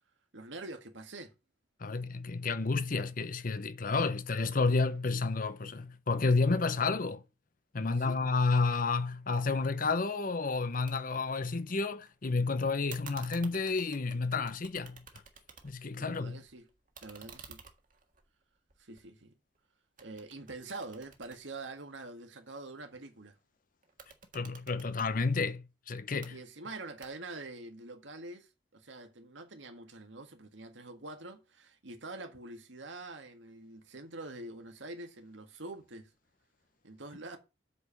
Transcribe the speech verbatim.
los nervios que pasé. A ver, qué, qué- qué angustia. Es que, es que, claro, estarías todos los días pensando, pues cualquier día me pasa algo. Me mandan Sí, a, a hacer un recado o me mandan a el sitio y me encuentro ahí un agente y me metan a la silla. Es que, la verdad claro. que sí, la verdad que sí. Sí, sí, sí. Eh, impensado, ¿eh? Parecía algo una, sacado de una película. Pero, pero totalmente. O sea, que, Y encima era una cadena de, de locales, o sea, te- no tenía muchos negocios, pero tenía tres o cuatro. Y estaba la publicidad en el centro de Buenos Aires, en los subtes, en todos lados.